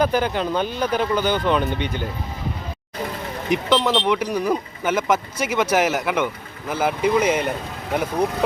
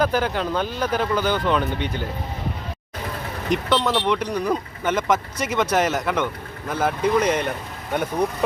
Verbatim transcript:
തിരക്കാണ്, നല്ല തിരക്കുള്ള ദിവസമാണ് ഇന്ന് ബീച്ചിൽ. ഇപ്പം വന്ന ബോട്ടിൽ നിന്നും നല്ല പച്ചയ്ക്ക് പച്ച അയല കണ്ടോ, നല്ല അടിപൊളി അയല, നല്ല സൂപ്പർ